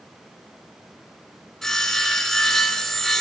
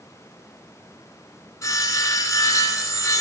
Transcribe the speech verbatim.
(no speech)